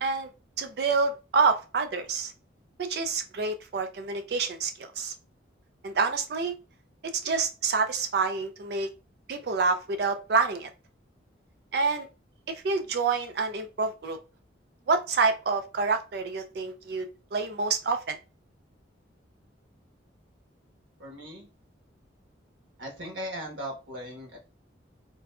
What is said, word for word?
and to build off others, which is great for communication skills. And honestly, it's just satisfying to make people laugh without planning it. And if you join an improv group, what type of character do you think you'd play most often? For me, I think I end up playing